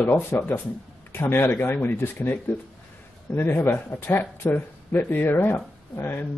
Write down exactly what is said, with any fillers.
it off so it doesn't come out again when you disconnect it, and then you have a, a tap to let the air out. And